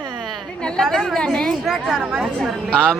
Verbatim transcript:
ஆமா